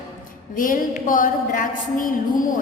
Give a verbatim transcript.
વેલ પર દ્રાક્ષની લૂમો